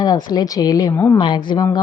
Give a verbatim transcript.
అది అసలే చేయలేము మ్యాక్సిమంగా